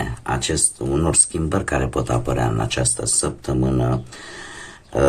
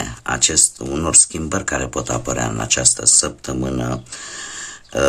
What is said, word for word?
acest, unor schimbări care pot apărea în această săptămână.